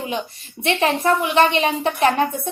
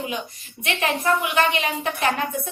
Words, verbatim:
ठेवलं, जे त्यांचा मुलगा गेल्यानंतर त्यांना जसं